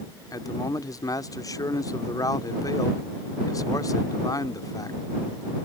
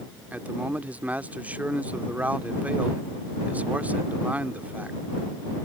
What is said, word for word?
At the moment his master's sureness of the route had failed, his horse had divined the fact.